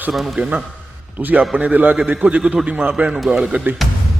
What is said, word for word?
ਅਫਸਰਾਂ ਨੂੰ ਕਹਿਣਾ ਤੁਸੀਂ ਆਪਣੇ ਤੇ ਲਾ ਕੇ ਦੇਖੋ ਜੇ ਕੋਈ ਤੁਹਾਡੀ ਮਾਂ ਭੈਣ ਨੂੰ ਗਾਲ ਕੱਢੇ।